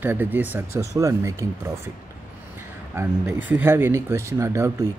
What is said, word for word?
strategy is successful and making profit. And if you have any question or doubt, you